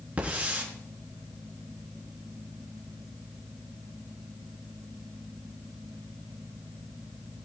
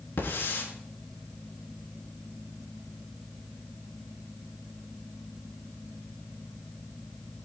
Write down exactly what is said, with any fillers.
(no speech)